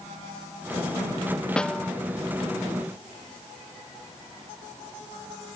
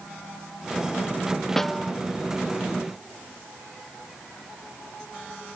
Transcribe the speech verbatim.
(no speech)